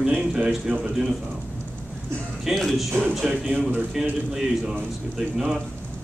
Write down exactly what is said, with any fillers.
name tags to help identify them. Candidates should have checked in with our candidate liaisons. If they've not,